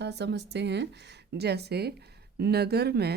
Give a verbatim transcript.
समझते हैं। जैसे नगर में